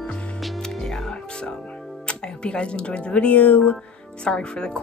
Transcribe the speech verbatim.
yeah, so I hope you guys enjoyed the video. Sorry for the